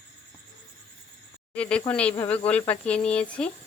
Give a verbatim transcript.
যে দেখুন এইভাবে গোল পাকিয়ে নিয়েছি।